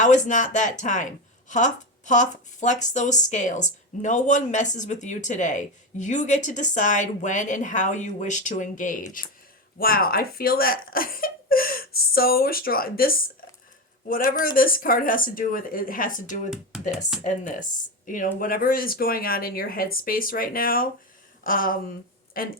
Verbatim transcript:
Now is not that time. Huff, puff, flex those scales. No one messes with you today. You get to decide when and how you wish to engage. Wow, I feel that so strong. This, whatever this card has to do with, it has to do with this and this. You know, whatever is going on in your headspace right now. Um, and